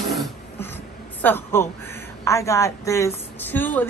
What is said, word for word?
So I got this two of